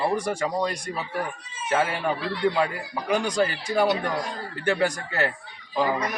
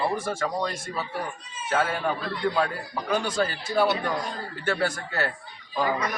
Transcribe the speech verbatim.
ಅವರು ಸಹ ಶ್ರಮವಹಿಸಿ ಮತ್ತು ಶಾಲೆಯನ್ನು ಅಭಿವೃದ್ಧಿ ಮಾಡಿ ಮಕ್ಕಳನ್ನು ಸಹ ಹೆಚ್ಚಿನ ಒಂದು ವಿದ್ಯಾಭ್ಯಾಸಕ್ಕೆ